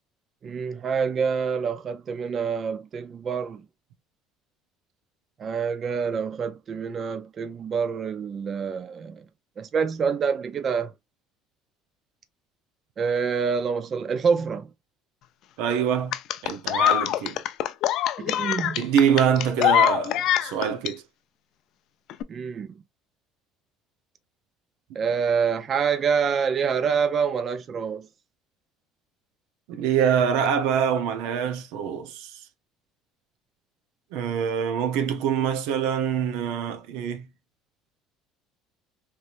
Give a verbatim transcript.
إمم، حاجة لو خدت منها بتكبر حاجة لو خدت منها بتكبر ال أنا سمعت السؤال ده قبل كده. آآ اللهم صل الحفرة. أيوه، أنت معلم كده. اديني بقى أنت كده سؤال كده. إمم. آآ حاجة ليها رقبة وما لهاش راس. ليها رقبة وما لهاش راس. آه، ممكن تكون مثلا آه، إيه